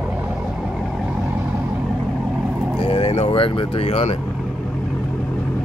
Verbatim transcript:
Yeah, it ain't no regular three hundred.